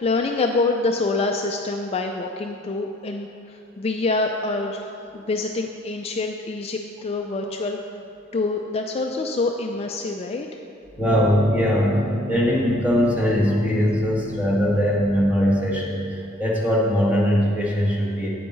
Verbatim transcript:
Learning about the solar system by walking through in V R or visiting ancient Egypt through a virtual tour, that's also so immersive, right? Wow, yeah. Learning becomes an experiences rather than memorization. That's what modern education should be.